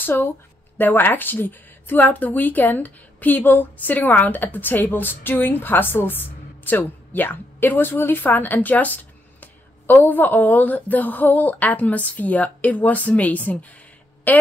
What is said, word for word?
So there were actually, throughout the weekend, people sitting around at the tables doing puzzles. So yeah, it was really fun, and just overall, the whole atmosphere, it was amazing.